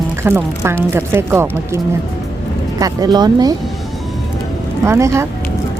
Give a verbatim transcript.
ขนมปังกับไส้กรอกมากินกันกัดได้ร้อนไหมร้อนไหมครับ